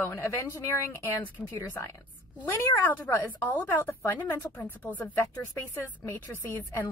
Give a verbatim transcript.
of engineering and computer science. Linear algebra is all about the fundamental principles of vector spaces, matrices, and